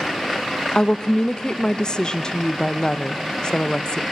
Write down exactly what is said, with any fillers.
I will communicate my decision to you by letter, said Alexei.